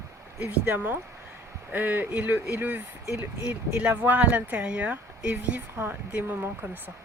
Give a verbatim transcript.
évidemment, euh, et, le, et, le, et, le, et, et la voir à l'intérieur et vivre des moments comme ça.